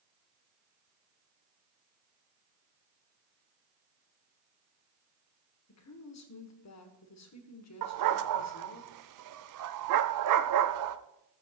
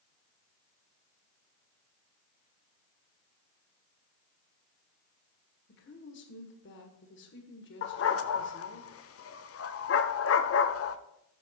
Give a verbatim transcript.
The colonel smoothed back with a sweeping gesture his leg.